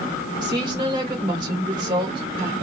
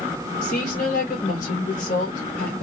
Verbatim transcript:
Season a leg of mutton with salt, pepper